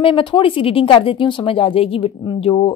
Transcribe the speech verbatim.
मैं मैं थोड़ी सी रीडिंग कर देती हूँ, समझ आ जाएगी जो